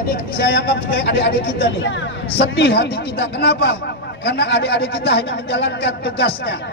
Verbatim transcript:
Saya anggap sebagai adik-adik kita nih. Sedih hati kita. Kenapa? Karena adik-adik kita hanya menjalankan tugasnya.